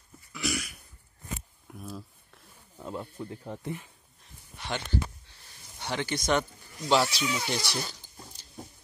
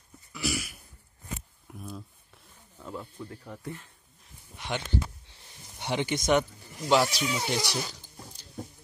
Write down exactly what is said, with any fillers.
अब आपको दिखाते हैं, हर हर के साथ बाथरूम अटैच है।